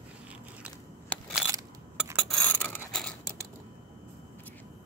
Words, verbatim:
(no speech)